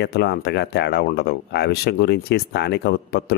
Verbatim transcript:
అంతగా తేడా ఉండదు. ఆ విషయం గురించి స్థానిక ఉత్పత్తులు